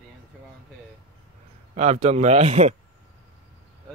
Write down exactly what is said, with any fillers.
The M two around here. I've done that.